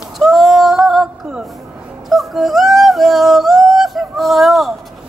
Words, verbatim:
초크 초크가 배우고 싶어요.